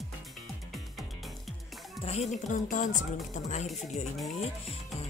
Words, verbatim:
Terakhir nih penonton, sebelum kita mengakhiri video ini, eh,